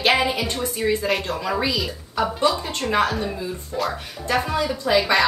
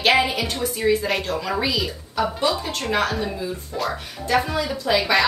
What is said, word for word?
Again, into a series that I don't want to read. A book that you're not in the mood for. Definitely The Plague by